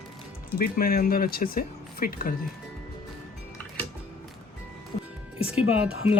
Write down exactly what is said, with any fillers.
Bit मैंने अंदर अच्छे से फिट कर दी। इसके बाद हम